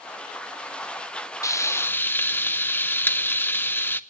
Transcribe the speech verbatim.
(no speech)